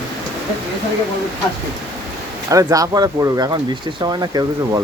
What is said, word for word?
আরে যা পরে পড়ুক, এখন বৃষ্টির সময় না, কেউ কিছু বলে